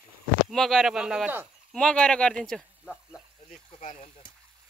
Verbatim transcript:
म गएर बन्द गर्छु म गएर गरिदिन्छु ल ल लिफको पानी हो नि त